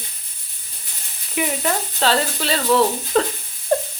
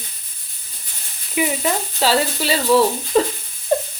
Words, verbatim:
কে এটা? চাঁদের ফুলের বউ।